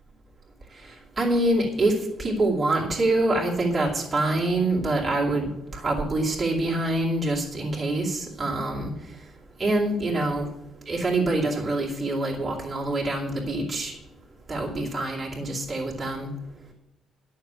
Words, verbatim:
I mean, if people want to, I think that's fine, but I would probably stay behind just in case. Um, and, you know, if anybody doesn't really feel like walking all the way down to the beach, that would be fine. I can just stay with them.